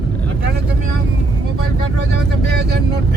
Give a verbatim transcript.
અટાણે તમે આમ મોબાઈલ કાઢવા જાવ તો બે હજાર નોટ